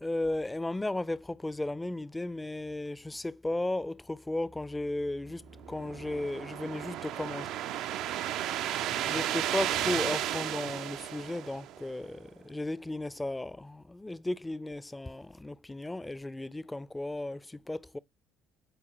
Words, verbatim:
Euh, et ma mère m'avait proposé la même idée, mais je sais pas, autrefois, quand j'ai juste, quand j'ai, je venais juste de commencer, j'étais pas trop à fond dans le sujet, donc euh, j'ai décliné sa, j'ai décliné son opinion et je lui ai dit comme quoi je suis pas trop.